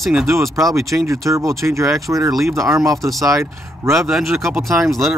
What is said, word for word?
thing to do is probably change your turbo, change your actuator, leave the arm off to the side, rev the engine a couple times, let it